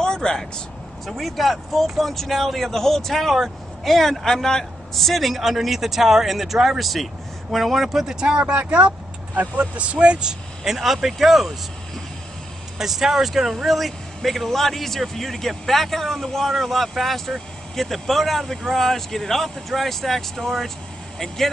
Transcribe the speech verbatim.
guard racks. So we've got full functionality of the whole tower, and I'm not sitting underneath the tower in the driver's seat. When I want to put the tower back up, I flip the switch and up it goes. This tower is going to really make it a lot easier for you to get back out on the water a lot faster, get the boat out of the garage, get it off the dry stack storage, and get